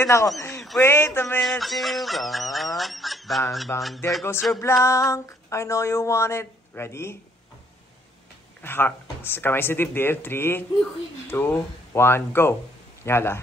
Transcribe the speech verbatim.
Ako, wait a minute to uh, bang bang, there goes your blank. I know you want it. Ready? Ha, kamay sa dibdib. three, two, one, go. Yala.